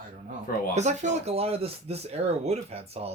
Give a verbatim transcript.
I don't know. For a while. Because I feel like a lot of this this era would have had solid